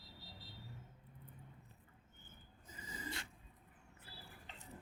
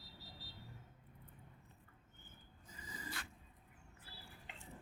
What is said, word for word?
(no speech)